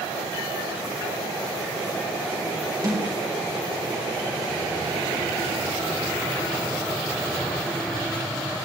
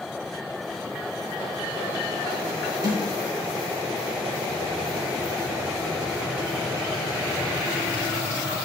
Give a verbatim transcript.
(no speech)